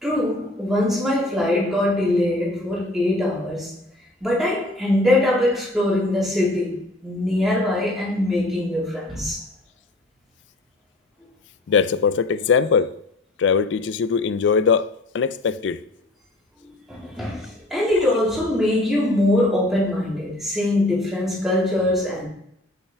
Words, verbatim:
True, once my flight got delayed for eight hours, but I ended up exploring the city nearby and making new friends. That's a perfect example. Travel teaches you to enjoy the unexpected. And it also make you more open-minded, seeing different cultures and